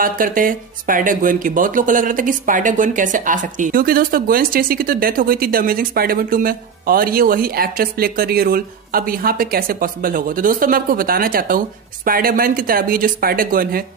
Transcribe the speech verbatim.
बात करते हैं स्पाइडर ग्वेन की। बहुत लोग को लग रहा था कि स्पाइडर ग्वेन कैसे आ सकती है, क्योंकि दोस्तों ग्वेन स्टेसी की तो डेथ हो गई थी द अमेजिंग स्पाइडर-मैन टू में और ये वही एक्ट्रेस प्ले कर रही है रोल। अब यहाँ पे कैसे पॉसिबल होगा? तो दोस्तों मैं आपको बताना चाहता हूँ स्पाइडरमैन की तरह भी जो स्पाइडर ग्वेन है